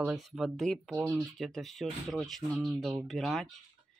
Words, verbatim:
воды полностью. Это все срочно надо убирать.